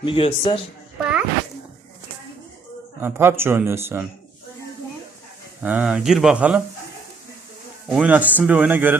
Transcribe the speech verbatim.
Bir göster. Bak. Ha, P U B G oynuyorsun. Ha, gir bakalım. Oyun açsın, bir oyuna görelim.